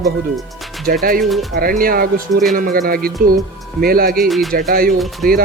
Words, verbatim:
ಬಹುದು. ಜಟಾಯು ಅರಣ್ಯ ಹಾಗೂ ಸೂರ್ಯನ ಮಗನಾಗಿದ್ದು, ಮೇಲಾಗಿ ಈ ಜಟಾಯು ಶ್ರೀರಾಮ